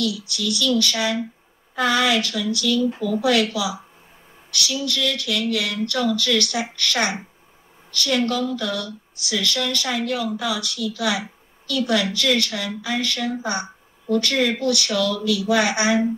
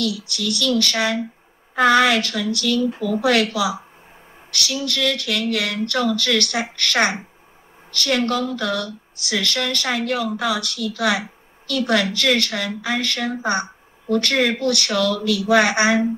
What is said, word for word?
极尽山，大爱纯精福慧广，心知田园众至善，现功德，此生善用到气断，一本至诚安身法，不至不求里外安。